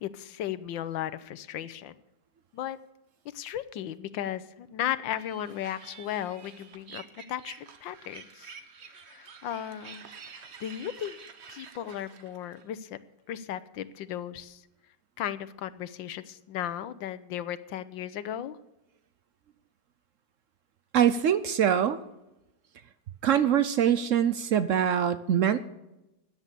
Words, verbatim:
It saved me a lot of frustration. But it's tricky because not everyone reacts well when you bring up attachment patterns. Um, do you think people are more recep- receptive to those kind of conversations now than they were ten years ago? I think so. Conversations about men-